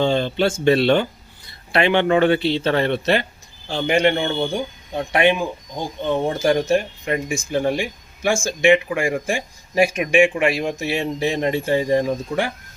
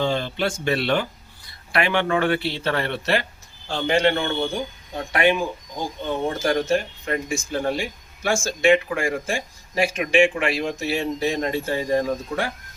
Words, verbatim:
Plus bell. Timer ನೋಡೋದಕ್ಕೆ ಈ ಥರ ಇರುತ್ತೆ. ಮೇಲೆ ನೋಡ್ಬೋದು ಟೈಮ್ ಹೋಗಿ ಓಡ್ತಾ ಇರುತ್ತೆ ಫ್ರಂಟ್ ಡಿಸ್ಪ್ಲೇನಲ್ಲಿ, ಪ್ಲಸ್ ಡೇಟ್ ಕೂಡ ಇರುತ್ತೆ. ನೆಕ್ಸ್ಟ್ ಡೇ ಕೂಡ ಇವತ್ತು ಏನು ಡೇ ನಡೀತಾ ಇದೆ ಅನ್ನೋದು ಕೂಡ